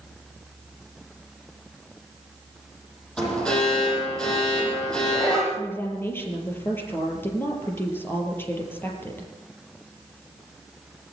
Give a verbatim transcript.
An examination of the first drawer did not produce all that she had expected.